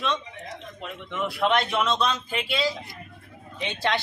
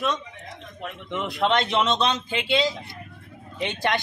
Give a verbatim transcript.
তো সবাই জনগণ থেকে এই চাষ